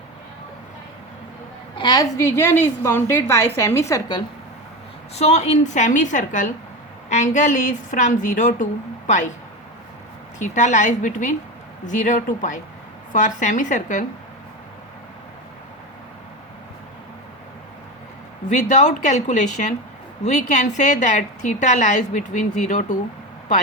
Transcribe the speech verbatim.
As region is bounded by semicircle, so in semicircle angle is from zero to pi. Theta lies between zero to pi. For semicircle, without calculation, we can say that theta lies between zero to